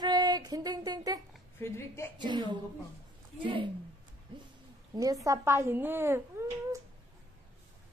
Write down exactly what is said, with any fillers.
Frederick! Hindi, hindi, hindi. Frederick, dek. Junior ka pa. Niya sa pa, hindi.